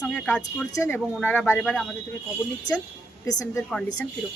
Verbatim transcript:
সঙ্গে কাজ করছেন এবং ওনারা বারে বারে আমাদের থেকে খবর নিচ্ছেন পেশেন্টদের কন্ডিশন কীরকম।